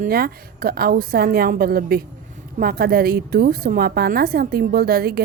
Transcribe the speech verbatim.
keausan yang berlebih. Maka dari itu, semua panas yang timbul dari